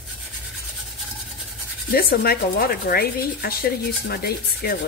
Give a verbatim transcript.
This will make a lot of gravy. I should have used my deep skillet.